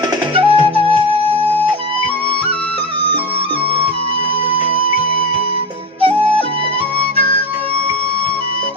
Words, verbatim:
(no speech)